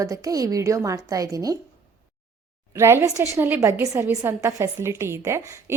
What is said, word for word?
ಅದಕ್ಕೆ ಈ ವಿಡಿಯೋ ಮಾಡ್ತಾ ಇದ್ದೀನಿ. ರೈಲ್ವೆ ಸ್ಟೇಷನಲ್ಲಿ ಬಗ್ಗಿ ಸರ್ವಿಸ್ ಅಂತ ಫೆಸಿಲಿಟಿ ಇದೆ.